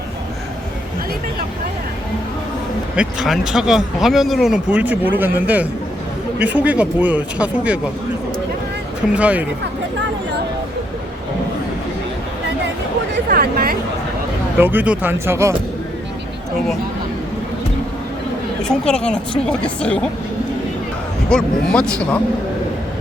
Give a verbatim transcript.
아니, 단차가 화면으로는 보일지 모르겠는데 이 소개가 보여요. 차 소개가 틈 사이로. 여기도 단차가 여봐, 손가락 하나 들어가겠어요? 이걸 못 맞추나?